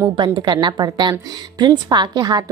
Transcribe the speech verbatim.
मुंह बंद करना पड़ता है। प्रिंस फा के हाथ